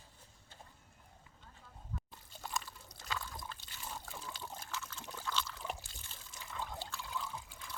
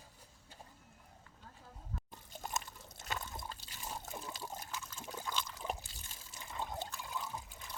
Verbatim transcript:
(no speech)